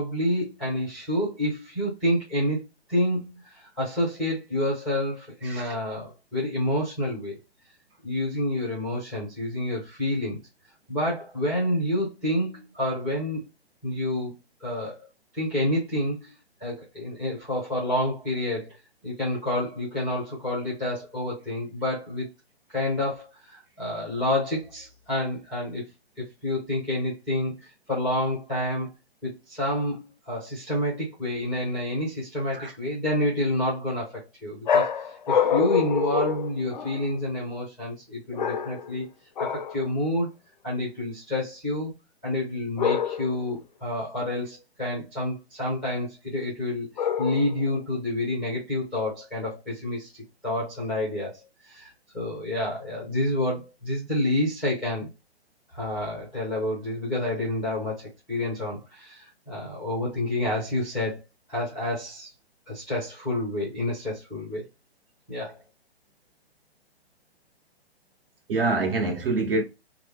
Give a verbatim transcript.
probably an issue if you think anything, associate yourself in a very emotional way, using your emotions, using your feelings. But when you think, or when you uh, think anything, uh, in, in, for for long period, you can call you can also call it as overthink, but with kind of uh, logics. And and if if you think anything for long time with some uh, systematic way, in, a, in a, any systematic way, then it will not gonna affect you, because if you involve your feelings and emotions, it will definitely affect your mood, and it will stress you, and it will make you, uh, or else kind some sometimes it, it will lead you to the very negative thoughts, kind of pessimistic thoughts and ideas. So yeah, yeah, this is what this is the least I can uh, tell about this, because I didn't have much experience on uh, overthinking, as you said, as as a stressful way, in a stressful way. Yeah. Yeah, I can actually get